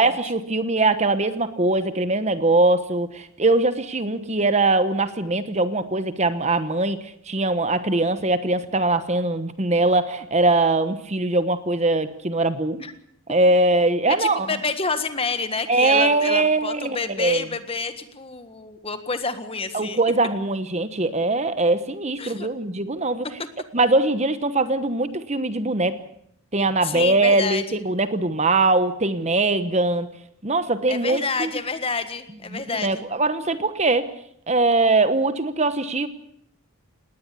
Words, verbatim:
assistir o filme é aquela mesma coisa, aquele mesmo negócio. Eu já assisti um que era o nascimento de alguma coisa, que a, a mãe tinha uma, a criança e a criança que estava nascendo nela era um filho de alguma coisa que não era bom. É, é, É tipo o não. bebê de Rosemary, né? Que ela, ela bota o bebê e o É. bebê é tipo uma coisa ruim, É uma assim. coisa ruim, gente. É, é sinistro, viu? Não digo não, viu? Mas hoje em dia eles estão fazendo muito filme de boneco. Tem Sim, Annabelle, tem verdade. Boneco do Mal, tem Megan. Nossa, tem É muito verdade, é verdade, é de verdade. boneco. Agora não sei por quê. É, o último que eu assisti